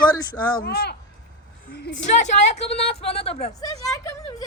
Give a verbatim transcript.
Barış almış. Sıraç ayakkabını at bana da bırak. Sıraç ayakkabını bize